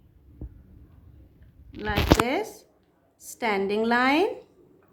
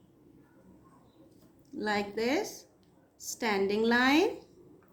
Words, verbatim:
like this, standing line,